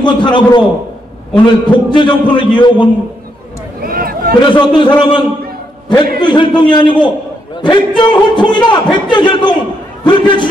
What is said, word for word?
탄압으로 오늘 독재 정권을 이어온, 그래서 어떤 사람은 백두혈통이 아니고 백정호통이다, 백정혈통 그렇게